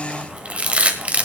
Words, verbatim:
(no speech)